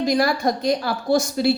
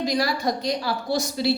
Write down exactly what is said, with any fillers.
बिना थके आपको स्पिरिचुअल